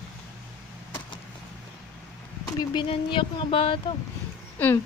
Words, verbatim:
Bibi naniyak nga bata. Mm.